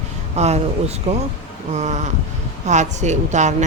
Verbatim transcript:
और उसको हाथ से उतारना